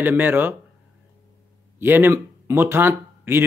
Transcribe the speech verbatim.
le mero yeni mutant virüs